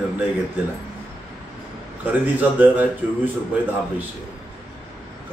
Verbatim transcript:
निर्णय घेतलेला आहे. खरेदीचा दर आहे चोवीस रुपये दहा पैसे.